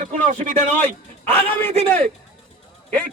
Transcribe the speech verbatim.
কোনো অসুবিধা নয়। আগামী দিনে